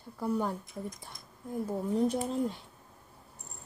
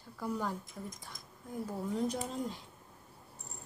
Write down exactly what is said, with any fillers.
잠깐만, 여기 있다. 뭐 없는 줄 알았네.